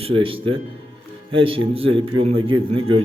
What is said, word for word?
süreçte her şeyin düzelip yoluna girdiğini göreceğiz.